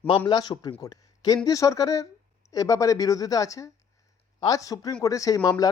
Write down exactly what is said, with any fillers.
মামলা সুপ্রিম কোর্টে। কেন্দ্রীয় সরকারের এ ব্যাপারে বিরোধিতা আছে। আজ সুপ্রিম কোর্টে সেই মামলার